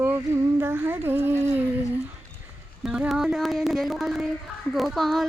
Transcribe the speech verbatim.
Govinda Hare Narayana Hare Gopala